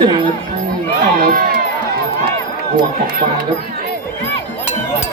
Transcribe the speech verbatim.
เจอเข้าแล้วบวกออกมาครับ